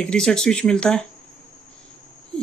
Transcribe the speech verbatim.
एक reset switch मिलता है।